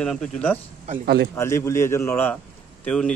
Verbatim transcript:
নামটো জুলাছ আলি আলি বুলি এজন ল'ৰা তেওঁ